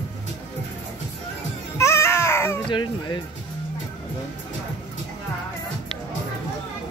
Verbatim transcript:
你不叫人买？